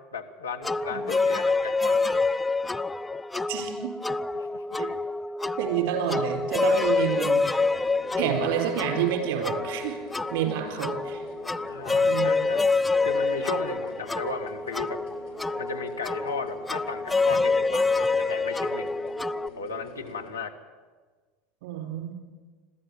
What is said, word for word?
แบบร้านนอกร้านเป็นอย่างนี้ตลอดเลยจะต้องมีแถมอะไรสักอย่างที่ไม่เกี่ยวกับเมนหลักเขาคือมันมีช่วงแต่ไม่ว่ามันเป็นแบบมันจะมีไก่ทอดแบบต่างกันทอดแต่ไม่ชิ้นหนึ่งโอ้ตอนนั้นกินมันมากอืม